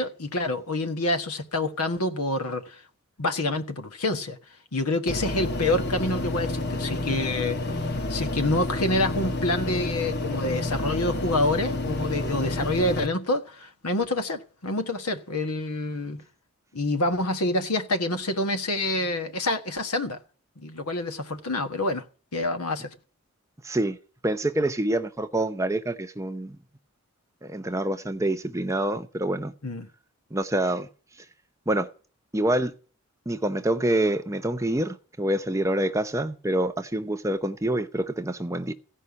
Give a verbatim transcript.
y claro, hoy en día eso se está buscando por básicamente por urgencia. Y yo creo que ese es el peor camino que puede existir. Si es que, si es que no generas un plan de, como de desarrollo de jugadores o de o desarrollo de talento, no hay mucho que hacer, no hay mucho que hacer. El, y vamos a seguir así hasta que no se tome ese, esa, esa senda, lo cual es desafortunado, pero bueno, ya vamos a hacer. Sí, pensé que les iría mejor con Gareca, que es un entrenador bastante disciplinado, pero bueno, Mm. no se ha dado. Bueno, igual, Nico, me tengo que, me tengo que ir, que voy a salir ahora de casa, pero ha sido un gusto hablar contigo y espero que tengas un buen día.